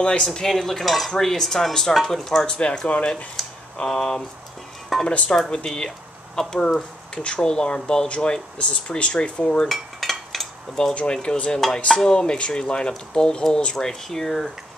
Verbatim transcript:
Nice and painted, looking all pretty. It's time to start putting parts back on it. Um, I'm going to start with the upper control arm ball joint. This is pretty straightforward. The ball joint goes in like so. Make sure you line up the bolt holes right here.